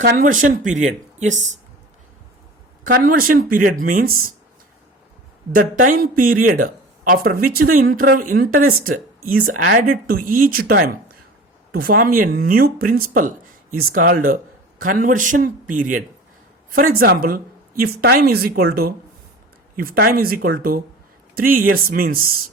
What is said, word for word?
conversion period. Yes, conversion period means the time period after which the inter- interest is added to each time to form a new principal is called conversion period. For example, if time is equal to if time is equal to three years means